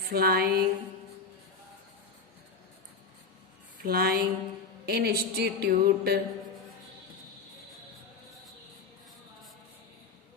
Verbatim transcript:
flying, flying institute,